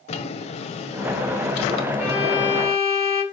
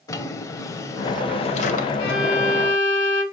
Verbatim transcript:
(no speech)